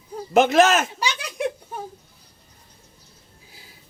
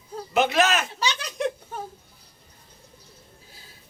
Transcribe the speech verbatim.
Bakla! Bakit po?